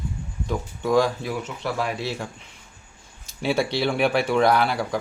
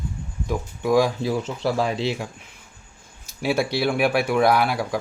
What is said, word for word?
ตกตัวอยู่สุขสบายดีครับนี่ตะกี้ลงเดียวไปตุลานะครับกับ